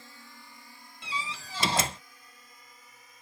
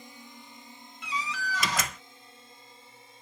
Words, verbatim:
(no speech)